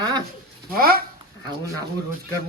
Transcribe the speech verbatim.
હા આવું આવું રોજ કર